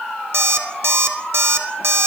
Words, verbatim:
(no speech)